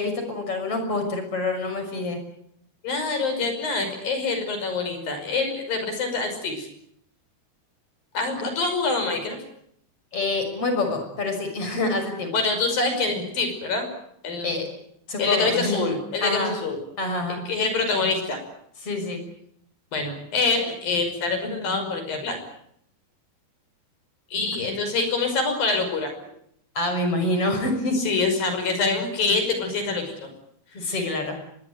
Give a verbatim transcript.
He visto como que algunos pósteres, pero no me fijé. Claro, Jack Black es el protagonista. Él representa a Steve. ¿Tú has jugado a Minecraft? Eh, muy poco, pero sí, hace tiempo. Bueno, tú sabes quién es Steve, ¿verdad? El, eh, el de cabeza azul. El de cabeza azul. Ajá. Que es el protagonista. Sí, sí. Bueno, él, él está representado por el Jack Black. Y entonces comenzamos con la locura. Ah, me imagino. Sí, o sea, porque sabemos que él de por sí está loquito. Sí, claro.